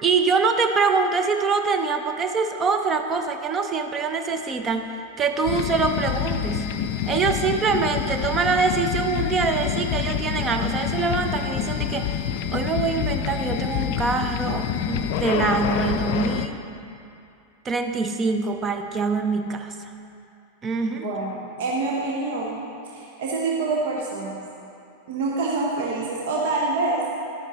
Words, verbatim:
Y yo no te pregunté si tú lo tenías, porque esa es otra cosa que no siempre ellos necesitan que tú se lo preguntes. Ellos simplemente toman la decisión un día de decir que ellos tienen algo. O sea, ellos se levantan y dicen de que hoy me voy a inventar que yo tengo un carro del año dos mil treinta y cinco parqueado en mi casa. Uh-huh. Bueno, en mi opinión, ese tipo de personas nunca son felices. O tal vez